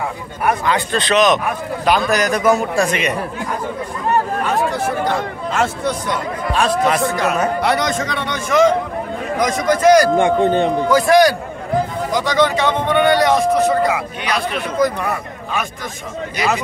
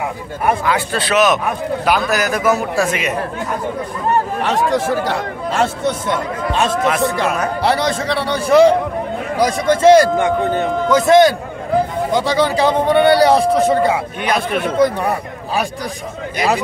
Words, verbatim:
আটশো দাম তাহলে এত কম উঠতেছে গে আটশো আটশো আটশো নয়শো কাটা নয়শো নয়শো কইছেন না কই নাই আমি কইছেন কথা কোন কাম মনে নাইলে আটশো টাকা আটশো কই মা আটশো